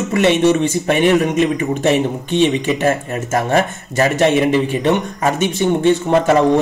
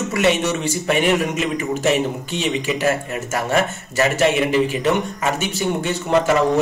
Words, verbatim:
புள்ளி ஐந்து ஓவர் வீசி பதினேழு ரன்களை விட்டு கொடுத்த இந்த முக்கிய விக்கெட்டை எடுத்தாங்க. ஜடேஜா இரண்டு விக்கெட்டும், ஹர்தீப் சிங், முகேஷ் குமார் தலா